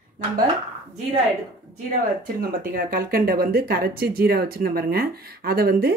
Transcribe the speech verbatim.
நம்ம ஜீரா எடு ஜீரா வச்சுருந்தோம் பார்த்தீங்களா, கல்கண்டை வந்து கரைச்சி ஜீரா வச்சுருந்தோம் பாருங்கள். அதை வந்து